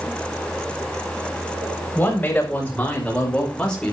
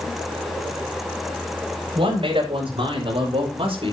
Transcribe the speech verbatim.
One made up one's mind the Lone Wolf must be